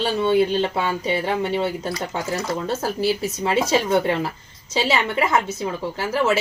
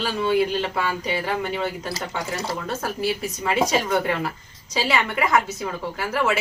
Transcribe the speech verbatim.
ಎಲ್ಲನೂ ಇರಲಿಲ್ಲಪ್ಪ ಅಂತ ಹೇಳಿದ್ರೆ ಮನೆಯೊಳಗಿದ್ದಂಥ ಪಾತ್ರೆನ ತೊಗೊಂಡು ಸ್ವಲ್ಪ ನೀರು ಬಿಸಿ ಮಾಡಿ ಚೆಲ್ಲಿ ಬಿಡ್ಬೇಕ್ರಿ ಅವನ್ನ ಚೆಲ್ಲಿ ಆಮೇಲೆ ಕಡೆ ಹಾಲು ಬಿಸಿ ಮಾಡ್ಕೋಬೇಕ್ರಿ ಅಂದ್ರೆ ಒಡೆ